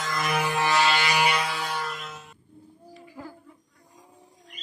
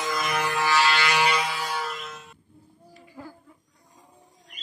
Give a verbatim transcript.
(no speech)